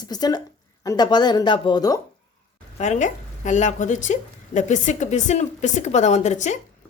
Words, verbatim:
பிசுன்னு அந்த பதம் இருந்தால் போதும். பாருங்கள் நல்லா கொதித்து இந்த பிசுக்கு பிசுன்னு பிசுக்கு பதம் வந்துருச்சு.